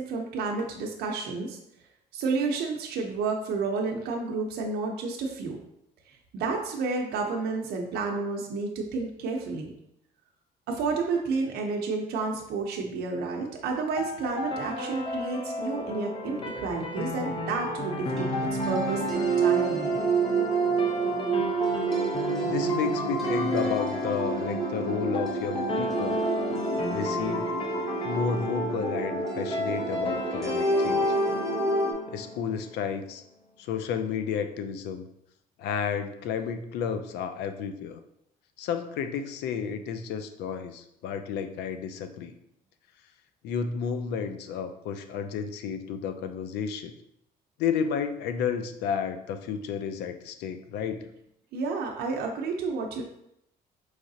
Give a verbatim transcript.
from climate discussions, solutions should work for all income groups and not just a few. That's where governments and planners need to think carefully. Affordable clean energy and transport should be a right, otherwise climate action creates new inequalities and that will defeat its purpose entirely. This makes me think about the like the role of young people. They seem more vocal and passionate about climate change. School strikes, social media activism, and climate clubs are everywhere. Some critics say it is just noise, but like I disagree. Youth movements uh, push urgency into the conversation. They remind adults that the future is at stake, right? Yeah, I agree to what you